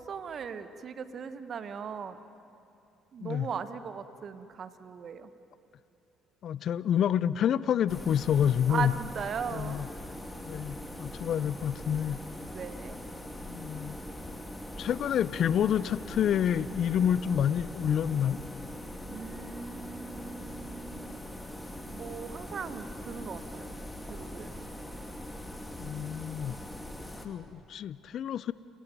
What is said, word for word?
팝송을 즐겨 들으신다면 네. 너무 아실 것 같은 가수예요. 어, 제가 음악을 좀 편협하게 듣고 있어가지고 아 진짜요? 네, 맞춰봐야 될 것 같은데 네. 음, 최근에 빌보드 차트에 이름을 좀 많이 올렸나? 뭐 항상 듣는 것 같아요. 음, 그 혹시 테일러 스위프트